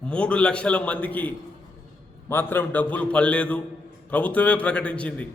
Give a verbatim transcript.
మూడు లక్షల మందికి మాత్రం డబ్బులు పడలేదు. ప్రభుత్వమే ప్రకటించింది.